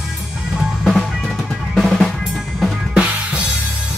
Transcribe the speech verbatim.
(no speech)